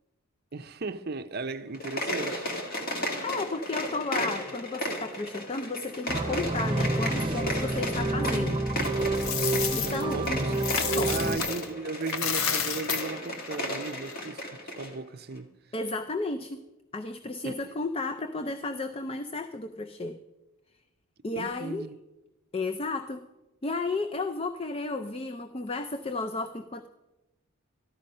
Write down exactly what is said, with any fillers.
Ela é interessante. É, porque eu tô lá, quando você está crochetando, você tem que contar, né, quantos pontos você está fazendo. Então, Ah, bom, entendi. Eu vejo minha maquiadora demorando tanto tempo. Ai, meu Deus, que isso que tá boca assim. exatamente. A gente precisa contar para poder fazer o tamanho certo do crochê. E aí, Entendi. exato. E aí eu vou querer ouvir uma conversa filosófica enquanto